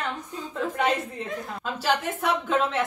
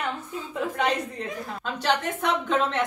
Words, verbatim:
हम simple price दिए थे। हाँ। हम चाहते हैं सब घरों में